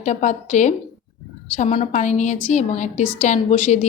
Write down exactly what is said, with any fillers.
একটা পাত্রে সামান্য পানি নিয়েছি এবং একটি স্ট্যান্ড বসিয়ে দিয়ে